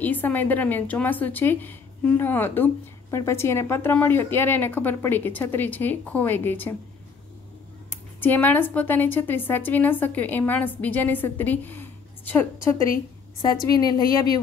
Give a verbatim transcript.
એ સમય દરમિયાન ચોમાસું છે ન હતું, પણ પછી એને પત્ર મળ્યો ત્યારે એને ખબર પડી કે છત્રી છે એ ખોવાઈ ગઈ છે. જે માણસ પોતાની છત્રી સાચવી ન શક્યો એ માણસ બીજાની છત્રી છત્રી સાચવીને લઈ આવ્યું